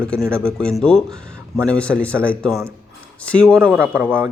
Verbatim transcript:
ನೀಡಬೇಕು ಎಂದು ಮನವಿ ಸಲ್ಲಿಸಲಾಯಿತು. ಸಿಒರವರ ಪರವಾಗಿ